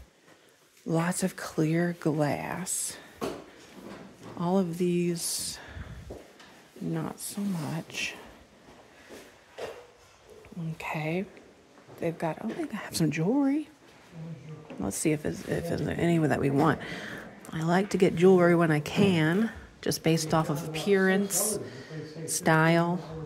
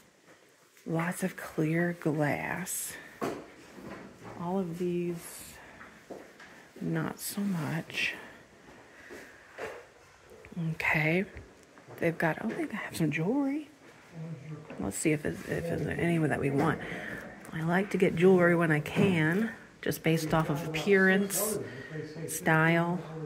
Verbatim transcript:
Lots of clear glass. All of these, not so much. Okay. They've got, oh, they have some jewelry. Let's see if it's, if it's any that we want. I like to get jewelry when I can, just based off of appearance, style.